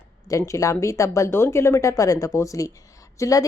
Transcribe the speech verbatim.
ज्यांची लांबी तब्बल दोन किलोमीटरपर्यंत पोहोचली. जिल्हाधिकारी